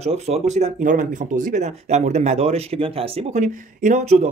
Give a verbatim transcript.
بچه‌ها سوال پرسیدن، اینا رو من میخوام توضیح بدم در مورد مدارش که بیان ترسیم بکنیم. اینا جدا